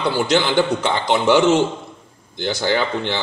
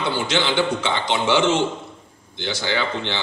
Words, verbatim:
kemudian Anda buka akun baru. Ya, saya punya